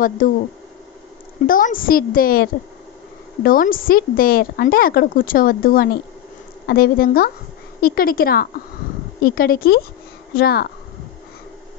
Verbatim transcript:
వద్దు. Don't SIT there, don't SIT there అంటే అక్కడ కూర్చోవద్దు అని. అదేవిధంగా ఇక్కడికి రా, ఇక్కడికి రా.